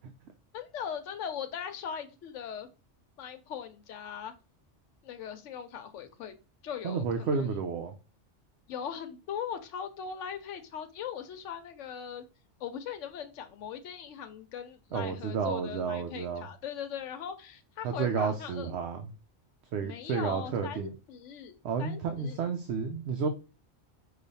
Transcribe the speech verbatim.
真的真的，我大概刷一次的 Line Point 加那个信用卡回馈就有。它的回馈那么多？有很多，超多 Line Pay 超，因为我是刷那个，我不确定能不能讲某一间银行跟 Line 合作的 Line Pay 卡，对对对，然后它回馈好像十趴，最最高特定。哦，它你三十，你说